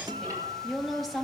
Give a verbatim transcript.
You'll know some